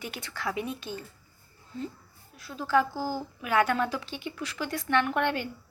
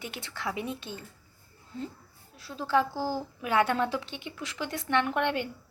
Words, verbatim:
তুই কিছু খাবে নাকি? হুম, শুধু কাকু রাধা মাধবকে কি পুষ্প দিয়ে স্নান করাবেন?